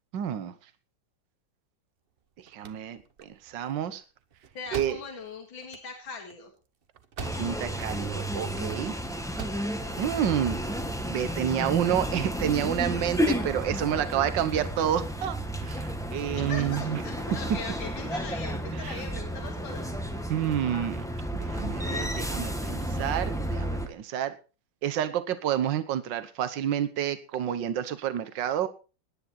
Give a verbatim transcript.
Hmm, déjame, pensamos. Te da eh, como en un climita cálido. Climita cálido, ok. Mm, ve, tenía uno, tenía una en mente, pero eso me lo acaba de cambiar todo. eh, hmm, déjame pensar, déjame pensar. ¿Es algo que podemos encontrar fácilmente como yendo al supermercado?